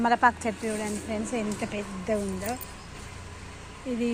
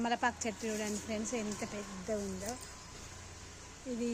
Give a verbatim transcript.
తమలపాకు చెట్టు చూడండి ఫ్రెండ్స్ ఎంత పెద్ద ఉందో. ఇది